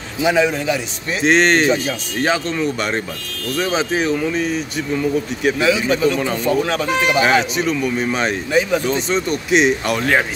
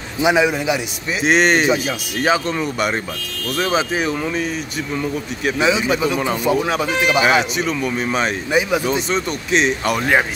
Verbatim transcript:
nga na yo na respect de audience ya comme au baré bat ozo baté o moni jeep moko piquer na yo ba ko mona ngo na ba te ka ba chilumbo memai donc so to ke a olia